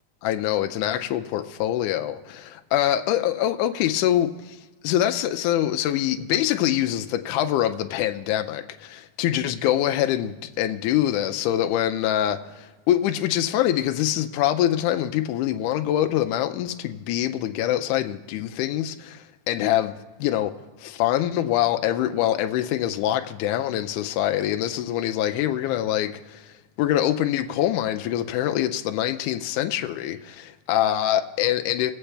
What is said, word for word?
I know, it's an actual portfolio. Uh, o o okay, so so that's so so he basically uses the cover of the pandemic to just go ahead and and do this so that when uh wh- which which is funny because this is probably the time when people really want to go out to the mountains to be able to get outside and do things and have, you know, fun while every while everything is locked down in society. And this is when he's like, "Hey, we're gonna like we're gonna open new coal mines because apparently it's the nineteenth century." Uh, and and it